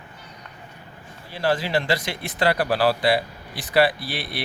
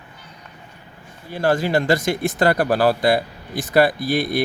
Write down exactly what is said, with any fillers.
ये नाज़रीन अंदर से इस तरह का बना होता है। इसका ये एक